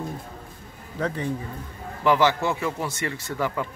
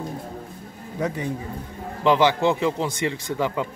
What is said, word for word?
Hum, da dengue, né? Vavá, qual que é o conselho que você dá para